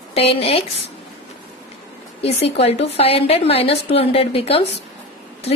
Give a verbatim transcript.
ten x is equal to five hundred minus two hundred becomes